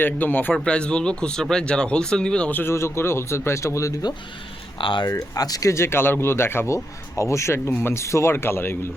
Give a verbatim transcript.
একদম offer price বলবো, খুচরা প্রাইস। যারা হোলসেল নেবেন অবশ্যই যোগাযোগ করে হোলসেল প্রাইসটা বলে দিব। আর আজকে যে কালারগুলো দেখাবো অবশ্যই একদম মানে সোবার কালার, এগুলো